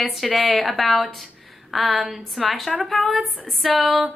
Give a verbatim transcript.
today about um, some eyeshadow palettes. So